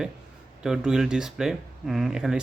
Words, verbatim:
তো dual display, এখানে